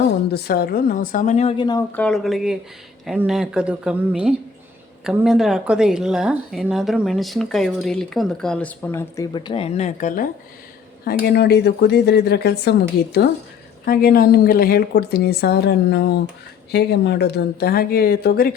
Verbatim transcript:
ಒಂದು ಸಾರು. ನಾವು ಸಾಮಾನ್ಯವಾಗಿ ನಾವು ಕಾಳುಗಳಿಗೆ ಎಣ್ಣೆ ಹಾಕೋದು ಕಮ್ಮಿ ಕಮ್ಮಿ ಅಂದರೆ ಹಾಕೋದೇ ಇಲ್ಲ. ಏನಾದರೂ ಮೆಣಸಿನ್ಕಾಯಿ ಹುರಿಲಿಕ್ಕೆ ಒಂದು ಕಾಲು ಸ್ಪೂನ್ ಹಾಕ್ತೀವಿ, ಬಿಟ್ಟರೆ ಎಣ್ಣೆ ಹಾಕಲ್ಲ. ಹಾಗೆ ನೋಡಿ, ಇದು ಕುದಿದ್ರೆ ಇದರ ಕೆಲಸ ಮುಗೀತು. ಹಾಗೆ ನಾನು ನಿಮಗೆಲ್ಲ ಹೇಳ್ಕೊಡ್ತೀನಿ ಸಾರನ್ನು ಹೇಗೆ ಮಾಡೋದು ಅಂತ. ಹಾಗೆ ತೊಗರಿ